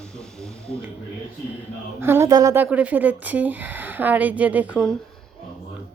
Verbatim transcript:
আলাদা আলাদা করে ফেলেছি। আর এই যে দেখুন